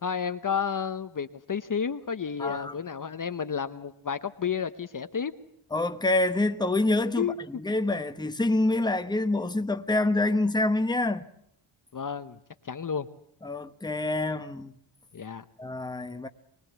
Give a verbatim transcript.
Thôi em có việc một tí xíu, có gì à, À, bữa nào anh em mình làm một vài cốc bia rồi chia sẻ tiếp. ok, thế tối nhớ chụp ảnh cái bể thủy sinh với lại cái bộ sưu tập tem cho anh xem ấy nhá. Vâng, chắc chắn luôn. Ok em. Dạ. Rồi, bye.